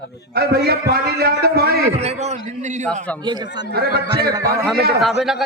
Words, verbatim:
अरे भैया पानी ले आ दो भाई। अरे बच्चे हमें